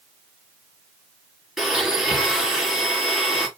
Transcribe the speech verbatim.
(no speech)